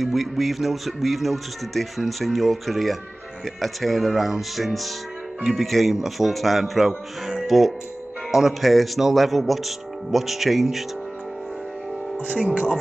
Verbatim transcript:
We, we've noticed we've noticed a difference in your career, a turnaround since you became a full-time pro. But on a personal level, what's what's changed? I think